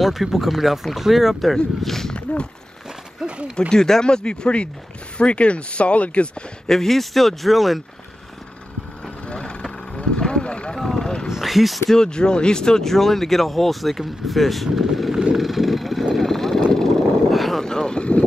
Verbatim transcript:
More people coming down from clear up there. No. Okay. But dude, that must be pretty freaking solid, because if he's still drilling, oh my God. He's still drilling. He's still drilling to get a hole so they can fish. I don't know.